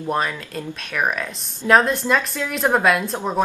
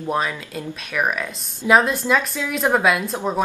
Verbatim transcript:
one in Paris. Now, this next series of events we're going